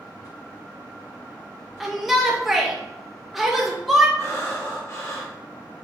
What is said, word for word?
I'm not afraid. I was born...